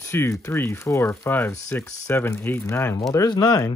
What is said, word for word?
two, three, four, five, six, seven, eight, nine. Well, there's nine.